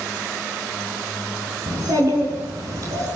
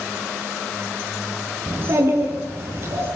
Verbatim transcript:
Salut.